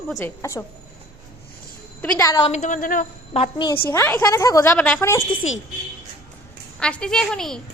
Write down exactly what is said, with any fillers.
বুঝে আসো তুমি দাঁড়াও আমি তোমার জন্য ভাত নিয়ে আসি হ্যাঁ এখানে থাকো যাবে না এখনই আসতেছি আসতেছি এখনই